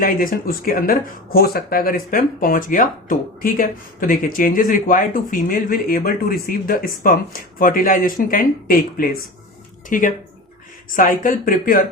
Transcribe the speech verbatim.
उसके अंदर हो सकता है अगर स्पर्म पहुंच गया तो। ठीक है, तो देखिए changes required to female will able to receive the sperm fertilisation can take place. ठीक है, साइकिल प्रिपेयर